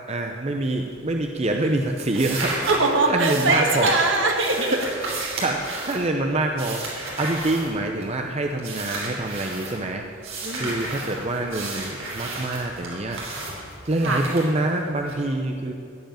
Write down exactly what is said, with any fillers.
อ่าไม่มีไม่มีเกียรติไม่มีศักดิ์ศรีถ้าเงินมากพอถ้าถ้าเงินมันมากพอเอาจริงๆหมายถึงว่าให้ทำงานให้ทำอะไรอย่างนี้ใช่ไหมคือถ้าเกิดว่าเงินมากๆอย่างเงี้ยหลายๆคนนะบางทีคือ